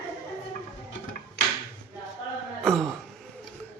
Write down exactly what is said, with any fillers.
Oh.